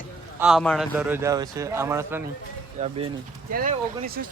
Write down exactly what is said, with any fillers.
આ માણસ દરરોજ આવે છે, આ માણસ નહીં, આ બે નહીં. ઓગણીસો